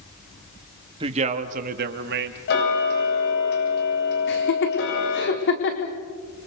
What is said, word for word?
Two gallons of it that remained.